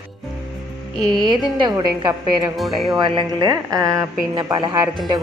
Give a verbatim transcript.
ഏതിൻ്റെ കൂടെയും കപ്പയുടെ കൂടെയോ അല്ലെങ്കിൽ പിന്നെ പലഹാരത്തിൻ്റെ